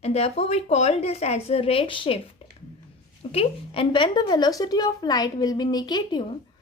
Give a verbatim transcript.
and therefore we call this as a red shift. Okay, and when the velocity of light will be negative,